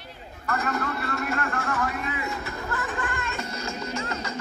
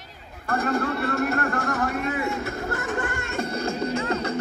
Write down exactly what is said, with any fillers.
आज हम दो किलोमीटर ज्यादा भागेंगे।